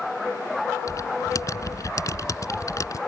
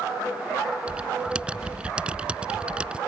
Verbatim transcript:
(no speech)